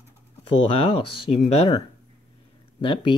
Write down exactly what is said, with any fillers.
Full house, even better. That beat